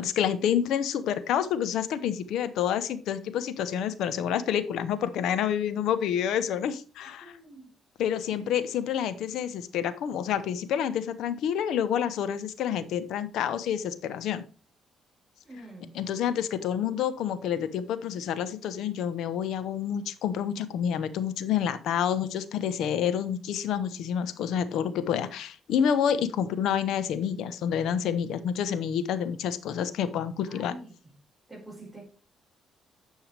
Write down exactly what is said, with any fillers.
Es que la gente entra en súper caos porque tú sabes que al principio de todas y todo tipo de situaciones, bueno, según las películas, ¿no? Porque nadie ha vivido, no hemos vivido eso, ¿no? Pero siempre, siempre la gente se desespera como, o sea, al principio la gente está tranquila y luego a las horas es que la gente entra en caos y desesperación. Entonces, antes que todo el mundo como que les dé tiempo de procesar la situación, yo me voy, hago mucho, compro mucha comida, meto muchos enlatados, muchos perecederos, muchísimas, muchísimas cosas de todo lo que pueda. Y me voy y compro una vaina de semillas, donde vendan semillas, muchas semillitas de muchas cosas que puedan cultivar. Ay, te pusiste